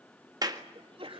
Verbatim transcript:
(no speech)